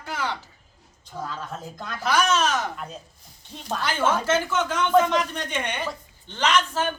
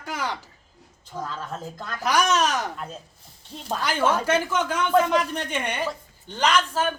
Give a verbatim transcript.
काट छोड़ा रहल है काट। अरे की बात आई हो कनको गांव समाज में जे है लाज शर्म